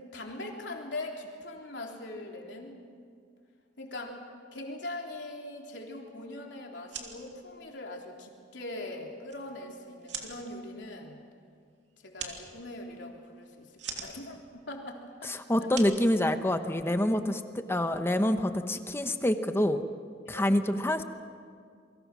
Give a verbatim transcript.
담백한데 깊은 맛을 내는, 그러니까 굉장히 재료 본연의 맛으로 풍미를 아주 깊게 끌어낼 수 있는 그런 요리는 제가 꿈의 요리라고 부를 수 있을 것 같아요. 어떤 느낌인지 알 것 같아요. 레몬 버터 스테, 어, 레몬 버터 치킨 스테이크도 간이 좀 사,